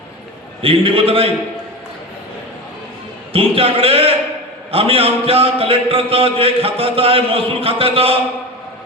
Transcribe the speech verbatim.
Indigo तर नाही. तुमच्याकडे आम्ही आमच्या कलेक्टरचं जे खात्याचं आहे महसूल खात्याचं